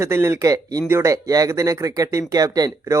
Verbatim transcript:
നിൽക്കെ ഇന്ത്യയുടെ ഏകദിന ക്രിക്കറ്റ് ടീം ക്യാപ്റ്റൻ